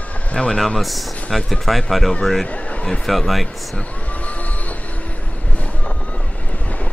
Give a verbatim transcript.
That one almost knocked the tripod over, it, it felt like, so.